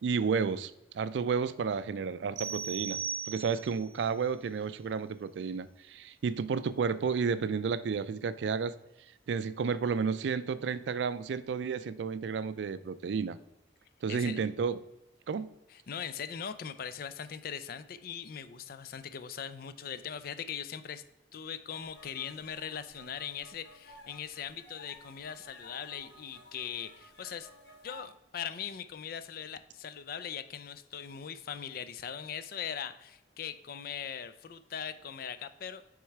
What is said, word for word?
Y huevos, hartos huevos para generar harta proteína, porque sabes que un- cada huevo tiene ocho gramos de proteína. Y tú por tu cuerpo y dependiendo de la actividad física que hagas, tienes que comer por lo menos ciento treinta gramos, ciento diez, ciento veinte gramos de proteína. En Entonces serio. intento, ¿cómo? No, en serio, no, que me parece bastante interesante y me gusta bastante que vos sabes mucho del tema. Fíjate que yo siempre estuve como queriéndome relacionar en ese, en ese ámbito de comida saludable y, y que, o sea, es- yo, para mí, mi comida saludable, saludable, ya que no estoy muy familiarizado en eso, era que comer fruta, comer acá, pero